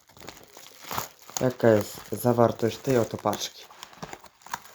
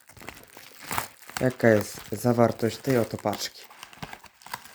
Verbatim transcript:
Jaka jest zawartość tej oto paczki?